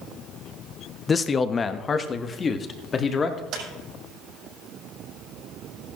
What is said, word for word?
This the old man harshly refused, but he directed.